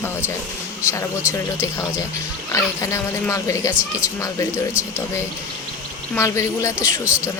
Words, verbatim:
পাওয়া যায়, সারা বছরের রতি খাওয়া যায়। আর এখানে আমাদের মালবেরি গাছে কিছু মালবেরি ধরেছে, তবে মালবেরিগুলো এত সুস্থ না।